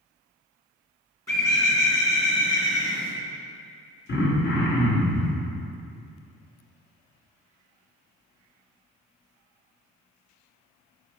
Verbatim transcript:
(no speech)